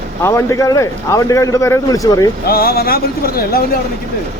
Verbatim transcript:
ആ വണ്ടിക്കാരുടെ ആ വണ്ടിക്കാരുടെ പേരെടുത്ത് വിളിച്ചു പറയും. എല്ലാ വണ്ടിയും അവിടെ നിൽക്കുന്നത്.